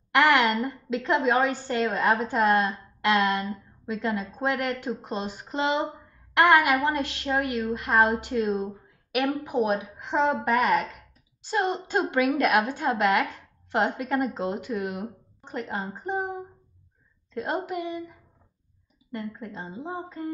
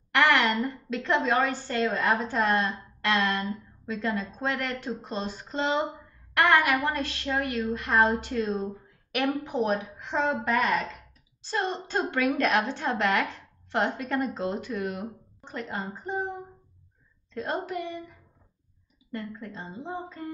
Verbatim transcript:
And because we already saved avatar and we're gonna quit it to close close. And I want to show you how to import her back. So to bring the avatar back, first we're gonna go to click on close to open, then click on login.